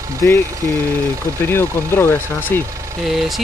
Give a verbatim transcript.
de eh, contenido con drogas, ¿es así? Eh, sí.